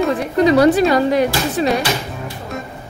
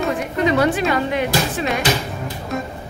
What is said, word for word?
뭐지? 근데 만지면 안 돼. 조심해.